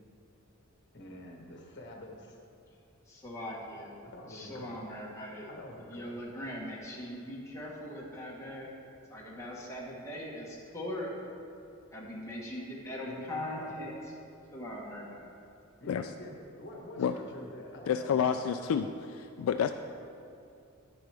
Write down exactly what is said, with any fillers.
and the Sabbaths. Salakia, Shalom, everybody. Yo, LeGrand, make sure you be careful with that, man. Talk about Sabbath day, that's Torah. Gotta be make sure you get that on context. Shalom, everybody. That's, well, that's Colossians two, but that's